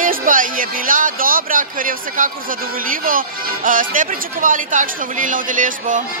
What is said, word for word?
Udeležba je bila dobra, kar je vsekakor zadovoljivo. Ste pričakovali takšno volilno udeležbo?